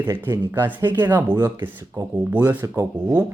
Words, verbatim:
될 테니까 세 개가 모였겠을 거고 모였을 거고